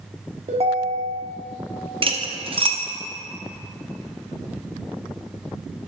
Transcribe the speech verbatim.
(no speech)